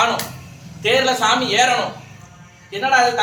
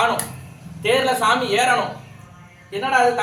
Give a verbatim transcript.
தேர்ல சாமி ஏறணும். என்னடா